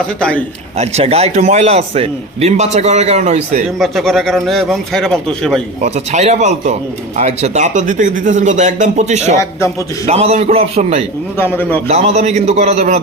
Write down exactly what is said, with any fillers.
আছে তাই। আচ্ছা, গায়ে একটু ময়লা আছে, ডিম বাচ্চা করার কারণে হইছে। ডিম বাচ্চা করার কারণে এবং ছাইরা পালতো সে ভাই। আচ্ছা, ছাইরা পালতো। আচ্ছা, তা আপনি দিতে দিতেছেন কত? একদম পঁচিশশো। একদম পঁচিশশো। দামাদামি কোনো অপশন নাই। কোনো দামাদামি দামাদামি কিন্তু করা যাবে না।